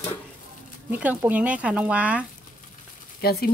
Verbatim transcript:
มีเครื่องปรุงอย่างแน่ค่ะน้องว้ากะซิ